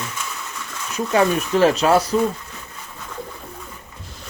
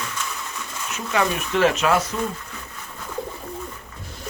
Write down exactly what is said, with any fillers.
Szukam już tyle czasu.